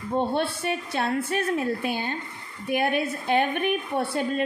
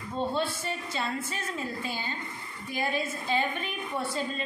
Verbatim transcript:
बहुत से चांसेस मिलते हैं, देयर इज़ एवरी पॉसिबिलिटी